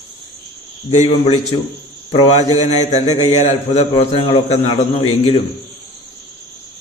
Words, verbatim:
ദൈവം വിളിച്ചു. പ്രവാചകനായ തൻ്റെ കയ്യാൽ അത്ഭുത പ്രവർത്തനങ്ങളൊക്കെ നടന്നു. എങ്കിലും